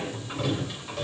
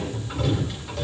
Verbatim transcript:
(no speech)